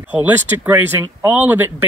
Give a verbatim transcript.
holistic grazing, all of it